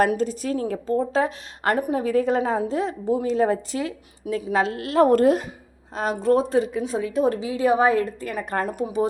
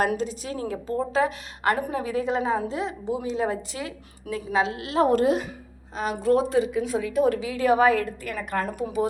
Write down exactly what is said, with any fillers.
வந்துருச்சு. நீங்கள் போட்ட அனுப்பின விதைகளை நான் வந்து பூமியில் வச்சு இன்றைக்கி நல்ல ஒரு க்ரோத் இருக்குதுன்னு சொல்லிட்டு ஒரு வீடியோவாக எடுத்து எனக்கு அனுப்பும்போது